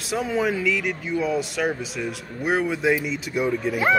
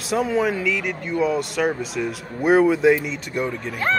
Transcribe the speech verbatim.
Someone needed you all's services, where would they need to go to get in contact?